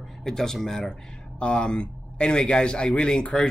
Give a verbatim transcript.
It doesn't matter. Um, anyway, guys, I really encourage